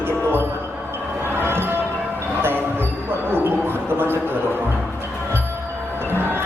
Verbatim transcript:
จะโดนแต่เห็นว่าลูกของมันกำลังจะเกิดออกมา